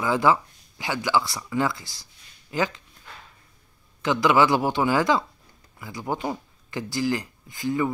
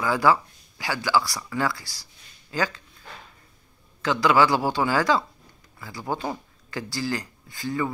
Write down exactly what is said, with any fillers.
هذا الحد الاقصى ناقص ياك، كضرب هذا البوطون، هذا هذا البوطون كدير ليه في الاول